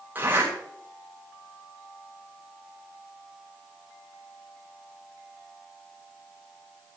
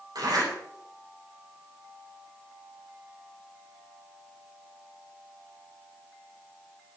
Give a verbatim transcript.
(no speech)